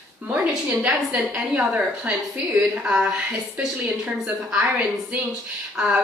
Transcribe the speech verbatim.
More nutrient dense than any other plant food, uh, especially in terms of iron, zinc, uh,